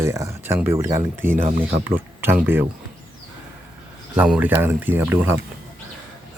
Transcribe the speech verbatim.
ช่างเบลบริการถึงที่นะครับนี่ครับรถช่างเบลเราบริการถึงที่ครับดูครับ